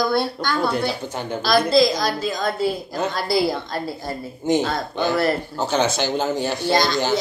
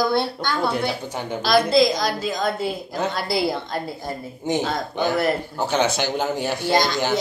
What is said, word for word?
Apa bercanda begini? Ade, ade, ade, yang ade, yang ade, ade. Nih, ya. Oke lah, saya ulang nih ya. Iya, iya.